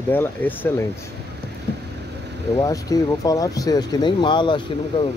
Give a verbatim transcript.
dela excelente. Eu acho que, vou falar pra você, acho que nem mala, acho que nunca